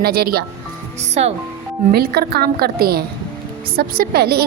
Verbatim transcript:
नज़रिया सब मिलकर काम करते हैं। सबसे पहले एक